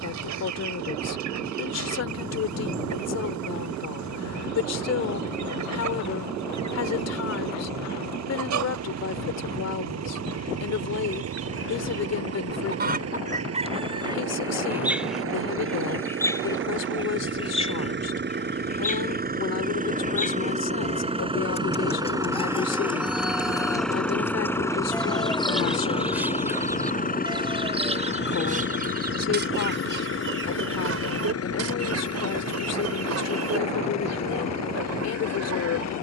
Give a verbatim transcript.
alternatives, then she sunk into a deep and subtle melancholy, which still, however, has at times been interrupted by fits of wildness, and of late these have again been frequent. He succeeded in the heavy bed when the hospital was discharged, and when I would have expressed my sense of the obligation I had received, my benefactor was fled from my service. Cold, see his pockets at the convent, and Emily was surprised to perceive a mixture of grateful good and of reserve